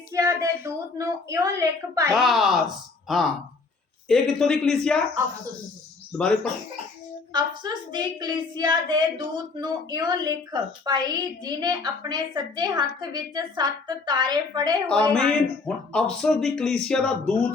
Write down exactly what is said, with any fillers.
ਕਲੀਸਿਆ ਦੇ ਦੂਤ ਨੂੰ ਇਉਂ ਲਿਖ ਭਾਈ। ਬਸ ਹਾਂ, ਇਹ ਕਿੱਥੋਂ ਦੀ ਕਲੀਸਿਆ? ਦੁਬਾਰੇ ਪੜ੍ਹ। ਅਫਸੁਸ ਦੀ ਕਲੀਸਿਆ ਦੇ ਦੂਤ ਨੂੰ ਇਉਂ ਲਿਖ ਭਾਈ ਜਿਨੇ ਆਪਣੇ ਸੱਜੇ ਹੱਥ ਵਿੱਚ ਸੱਤ ਤਾਰੇ ਫੜੇ ਹੋਏ ਹਨ। ਆਮੀਨ। ਹੁਣ ਅਫਸੁਸ ਦੀ ਕਲੀਸਿਆ ਦਾ ਦੂਤ